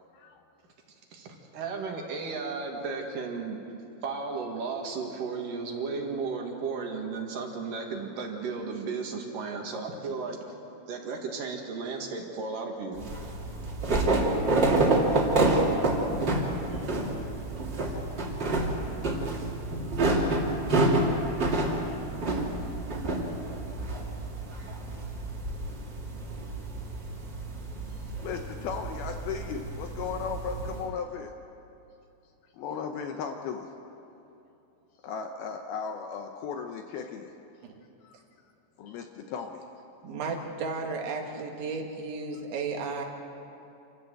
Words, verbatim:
Having A I that can file a lawsuit for you is way more important than something that could like build a business plan. So I feel like that that could change the landscape for a lot of people. Mister Tony, I see you. What's going on, brother? Come on up here. Come on up here and talk to us. Uh, uh, our uh, quarterly check-in from Mister Tony. My daughter actually did use A I